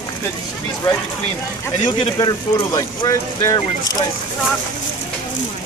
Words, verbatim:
that you squeeze right between, and you'll get a better photo, like right there where the sky's.